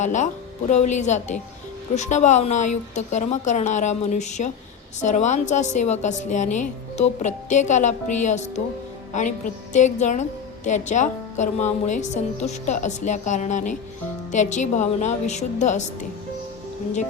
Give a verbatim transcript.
ला पुरवली जाते. कृष्ण भावनायुक्त कर्म करणारा मनुष्य सर्वांचा सेवक असल्याने तो प्रत्येकाला प्रिय असतो आणि प्रत्येकजण त्याच्या कर्मामुळे संतुष्ट असल्या कारणाने त्याची भावना विशुद्ध असते. म्हणजे